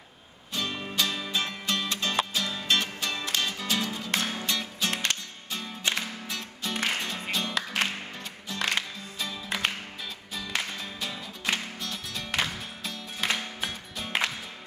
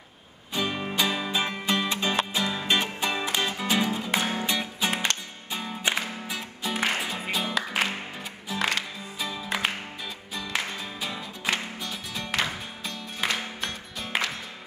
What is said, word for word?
(no speech)